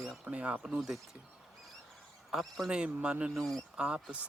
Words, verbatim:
ਆਪਣੇ ਆਪ ਨੂੰ ਦੇਖੇ, ਆਪਣੇ ਮਨ ਨੂੰ ਆਪ